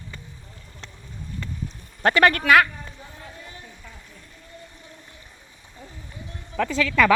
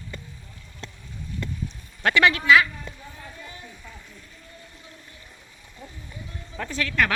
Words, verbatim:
Pati ba gitna? Pati sa gitna ba?